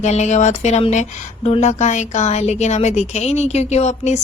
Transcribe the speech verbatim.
निकलने के बाद फिर हमने ढूंढा कहाँ है कहाँ है, लेकिन हमें दिखे ही नहीं क्योंकि वो अपनी